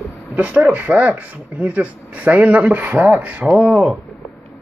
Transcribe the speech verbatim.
Just straight up facts. He's just saying nothing but facts. Oh.